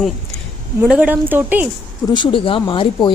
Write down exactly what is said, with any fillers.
మునగడంతోటే పురుషుడిగా మారిపోయాడు.